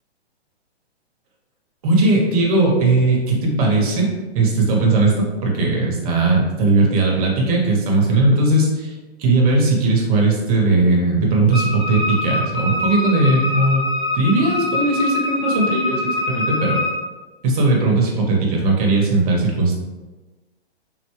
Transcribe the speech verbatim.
Oye, Diego, eh, ¿qué te parece? Este, estaba pensando esto porque está, está divertida la plática que estamos teniendo. Entonces, quería ver si quieres jugar este de, de preguntas hipotéticas o un poquito de como trivias, podría decirse. Creo que no son trivias exactamente, pero esto de preguntas hipotéticas, ¿no? ¿Qué harías en tal circunstancia?